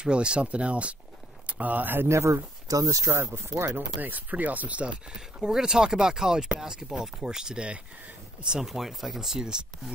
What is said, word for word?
It's really something else. Uh, had never done this drive before, I don't think. It's pretty awesome stuff. But we're going to talk about college basketball, of course, today at some point, if I can see this